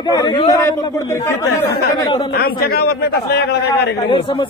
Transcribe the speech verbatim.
आमच्या गावात नाही तसला वेगळा काय कार्यक्रम.